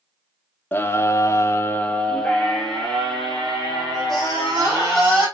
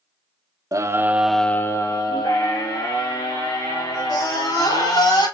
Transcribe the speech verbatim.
Uh